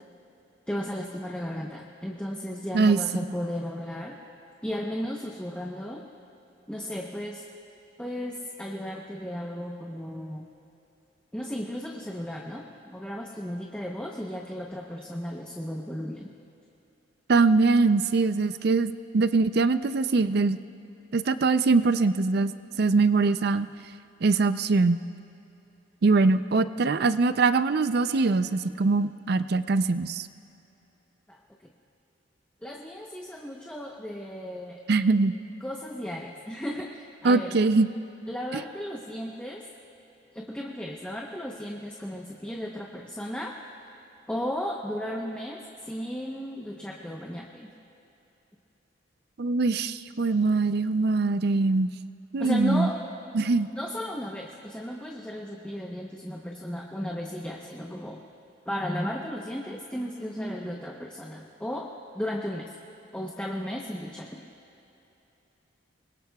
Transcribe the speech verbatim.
te vas a lastimar la garganta. Entonces ya no Ay, vas a sí. poder hablar y al menos susurrando, no sé, pues puedes ayudarte de algo como, no sé, incluso tu celular, ¿no? O grabas tu notita de voz y ya que la otra persona le sube el volumen. También, sí, o sea, es que es- definitivamente es así, del, está todo al cien por ciento, o sea, es, o sea, es mejor esa, esa opción. Y bueno, otra, hazme otra, hagámonos dos y dos, así como a ver qué alcancemos. Va, ok. Las mías sí son mucho de cosas diarias. A ver, Ok. lavarte los dientes, ¿qué prefieres? ¿Lavarte los dientes con el cepillo de otra persona o durar un mes sin ducharte o bañarte? Uy, jue madre, jue madre. O sea, no, Hmm. no solo una vez, o sea, no puedes usar el cepillo de dientes de una persona una vez y ya, sino como para lavarte los dientes tienes que usar el de otra persona o durante un mes, o estar un mes sin ducharte.